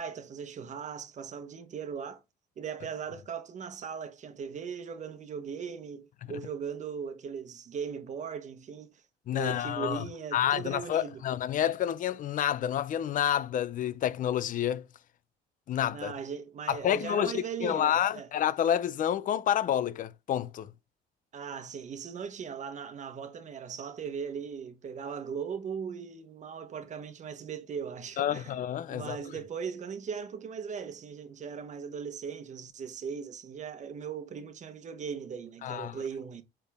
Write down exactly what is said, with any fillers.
fazer churrasco, passava o dia inteiro lá. E daí a pesada ficava tudo na sala que tinha T V, jogando videogame, ou jogando aqueles game board, enfim. Não, ah, então na, sua, não, na minha época não tinha nada, não havia nada de tecnologia, nada. Não, a, gente, mas, a tecnologia que tinha lá é. era a televisão com parabólica, ponto. Ah, sim, isso não tinha, lá na, na avó também, era só a T V ali, pegava Globo e mal e porcamente um S B T, eu acho. Uhum, mas depois, quando a gente já era um pouquinho mais velho, assim, a gente já era mais adolescente, uns dezesseis, assim, já, o meu primo tinha videogame daí, né, que ah. era o Play um.